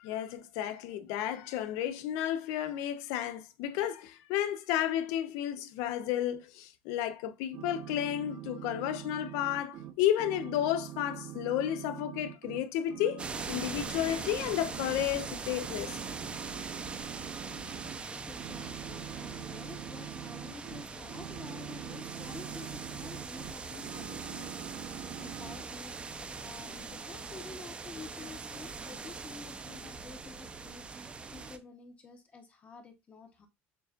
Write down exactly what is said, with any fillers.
Yes, exactly. That generational fear makes sense because when stability feels fragile, like a people cling to conventional path, even if those paths slowly suffocate creativity, individuality, and the courage to take risks. Running just as hard, if not